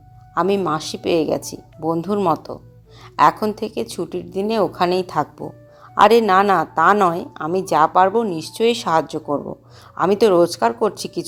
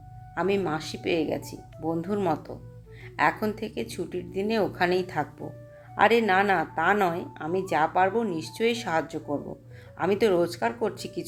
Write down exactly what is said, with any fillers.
আমি মাসি পেয়ে গেছি, বন্ধুর মতো। এখন থেকে ছুটির দিনে ওখানেই থাকবো। আরে না না, তা নয়, আমি যা পারবো নিশ্চয়ই সাহায্য করব। আমি তো রোজগার করছি কিছু